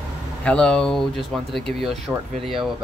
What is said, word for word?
Hello, just wanted to give you a short video about